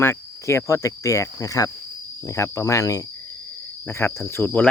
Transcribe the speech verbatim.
มักแค่พอแตกๆนะครับนะครับประมาณนี้นะครับทันสูตรโบราณ